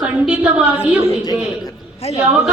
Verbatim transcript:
ಖಂಡಿತವಾಗಿಯೂ ಇದೆ. ಯಾವಾಗ